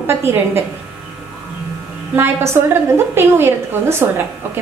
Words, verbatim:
முப்பத்தி ரெண்டு. நான் இப்ப சொல்றது வந்து பின் உயரத்துக்கு வந்து சொல்றேன். ஓகே.